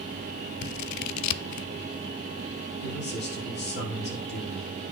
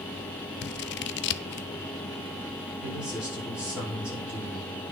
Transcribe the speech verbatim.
It existed as signs of doom.